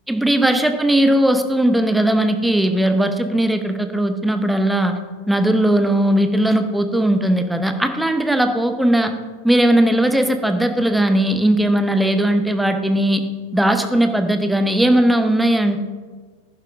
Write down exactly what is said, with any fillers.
ఇప్పుడు ఈ వర్షపు నీరు వస్తూ ఉంటుంది గదా! మనకి వె వర్షపు నీరు ఎక్కడికక్కడ వచ్చినప్పుడల్లా నదుల్లోనో, వీటిల్లోనో పోతూ ఉంటుంది కదా! అట్లాంటిది అలా పోకుండా మీరేమన్నా నిల్వ చేసే పద్ధతులు గాని, ఇంకేమన్నా లేదు అంటే వాటిని దాచుకునే పద్ధతి గాని ఏమన్నా ఉన్నాయా అండి?